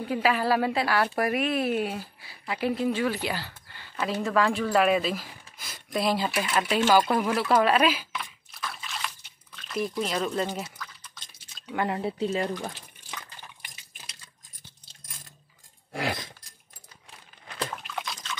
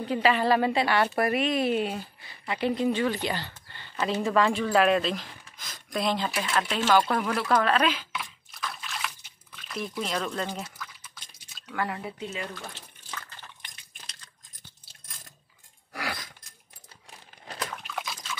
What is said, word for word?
kin tahala menten ar pari akin kin jul kia ar ing do bang jul dare ding teheng hape ar tehi mau ko bunuk ka ola re ti kuny arup len ge mana onde ti le ruba